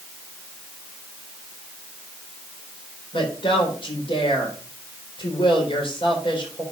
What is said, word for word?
But don't you dare to will your selfish